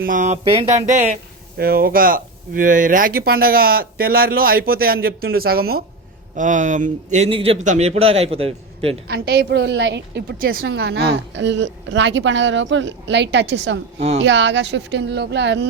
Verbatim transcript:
మా పెయింట్ అంటే ఒక రాఖీ పండగ తెల్లారిలో అయిపోతాయి అని చెప్తుండు సగము. నీకు చెప్తాం ఎప్పుడు దాకా అయిపోతుంది పెయింట్ అంటే ఇప్పుడు లైట్ ఇప్పుడు చేసినాం కానీ రాఖీ పండుగ లోపల లైట్ టచ్ ఇస్తాం. ఇక ఆగస్ట్ ఫిఫ్టీన్ లోపల